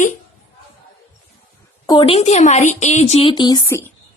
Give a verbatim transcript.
Coding थी हमारी ए G T C.